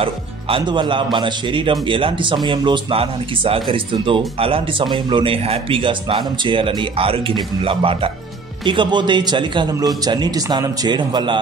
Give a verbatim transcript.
అందువల్ల మన శరీరం ఎలాంటి సమయంలో స్నానానికి సహకరిస్తుందో అలాంటి సమయంలోనే హ్యాపీగా స్నానం చేయాలని ఆరోగ్య నిపుణుల మాట. ఇకపోతే చలికాలంలో చన్నీటి స్నానం చేయడం వల్ల